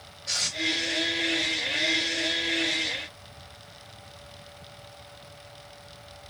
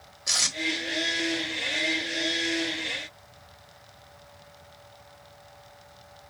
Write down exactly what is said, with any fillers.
(no speech)